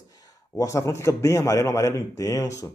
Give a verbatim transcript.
O açafrão fica bem amarelo, um amarelo intenso.